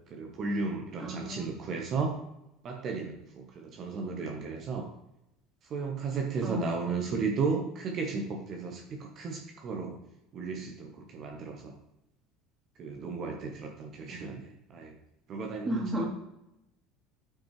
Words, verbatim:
그리고 볼륨 이런 장치 넣고 해서 배터리 넣고 그래서 전선으로 연결해서 소형 카세트에서 어. 나오는 소리도 크게 증폭돼서 스피커 큰 스피커로 울릴 수 있도록 그렇게 만들어서 그 농구할 때 들었던 기억이 나네. 아예 별거 다 있는 거죠.